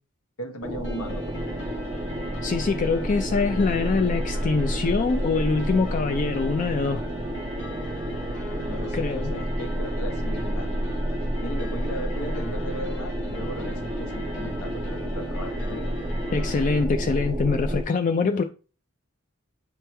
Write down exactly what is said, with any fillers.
que te vayas fumando, pues. Sí, sí, creo que esa es la era de la extinción o el último caballero, una de dos, No sé, o creo. sea, es que creo que la siguienta tiene que puedes ir a- puedes terminar de verla y luego regresar y seguir comentando, pero, pero probablemente te guste. Excelente, excelente. Me refresca la memoria porque